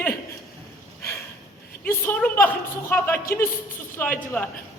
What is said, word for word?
Bir sorun bakayım sokakta kimi suçlayıcılar.